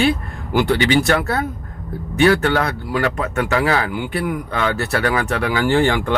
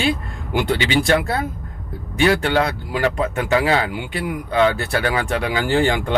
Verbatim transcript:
untuk dibincangkan. Dia telah mendapat tantangan. Mungkin uh, dia cadangan-cadangannya yang telah